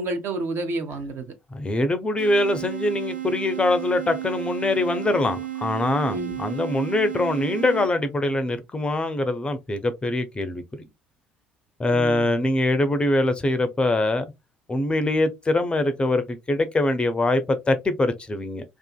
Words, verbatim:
உங்கள்ட்ட ஒரு உதவிய வாங்குறது. எடுபிடி வேலை செஞ்சு நீங்க குறுகிய காலத்தில டக்குனு முன்னேறி வந்துரலாம். ஆனா, ம். அந்த முன்னேற்றம் நீண்ட கால அடிப்படையில நிற்குமாங்கிறது தான் மிகப்பெரிய கேள்விக்குறி. அ ம். நீங்க எடுபிடி வேலை செய்றப்ப, உண்மையிலேயே திறமை இருக்கவருக்கு கிடைக்க வேண்டிய வாய்ப்ப தட்டி பறிச்சுருவீங்க.